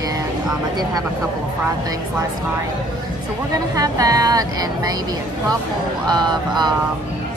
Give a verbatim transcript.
And um, I did have a couple of fried things last night. So we're going to have that and maybe a couple of um,